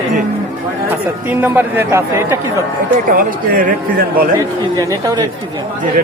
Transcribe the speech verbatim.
আচ্ছা, তিন নম্বরে যেটা আছে এটা কি? এটা একটা রেড ফিজিয়ান বলে। রেড ফিজিয়ান, এটাও রেড ফিজিয়ান।